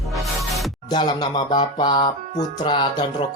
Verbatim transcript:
Dalam nama Bapa, Putra, dan Roh